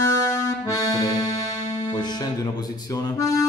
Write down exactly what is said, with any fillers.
tre, poi scendi una posizione